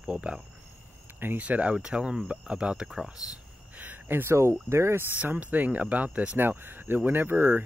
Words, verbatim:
about. And he said I would tell him about the cross. And so there is something about this. Now, whenever